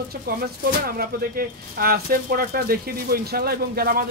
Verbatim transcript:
হচ্ছে কমেন্টস করবেন, আমরা আপনাদেরকে সেম প্রোডাক্টটা দেখিয়ে দিব ইনশাআল্লাহ। এবং যারা আমাদের